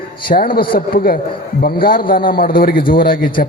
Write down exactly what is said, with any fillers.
ಶರಣಬಸಪ್ಪಗೆ ಬಂಗಾರ ದಾನ ಮಾಡಿದವರಿಗೆ ಜೋರಾಗಿ